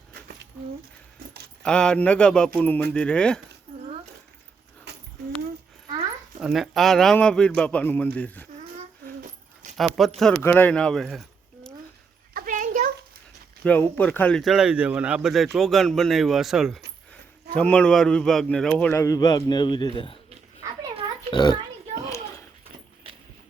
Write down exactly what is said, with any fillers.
આ નગા બાપુનું મંદિર હે અને આ રામાપીર બાપાનું મંદિર. આ પથ્થર ઘડાઈને આવે છે ત્યાં ઉપર ખાલી ચડાવી દેવાના. આ બધા ચોગાન બનાવ્યા અસલ જમણવાર વિભાગ ને રહોડા વિભાગ ને એવી રીતે.